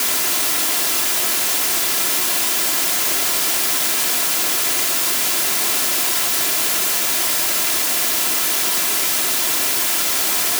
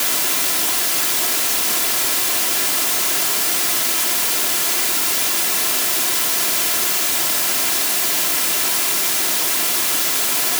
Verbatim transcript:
(no speech)